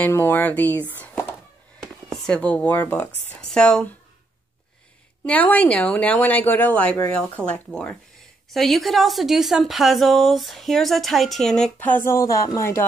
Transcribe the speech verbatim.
and more of these Civil War books. So now I know. Now when I go to the library, I'll collect more. So you could also do some puzzles. Here's a Titanic puzzle that my daughter